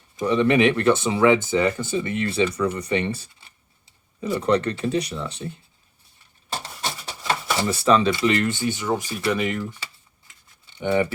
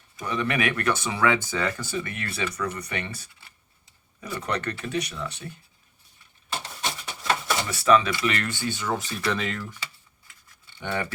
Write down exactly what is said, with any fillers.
But at the minute, we got some reds there. I can certainly use them for other things. They look quite good condition, actually. And the standard blues, these are obviously going to uh, be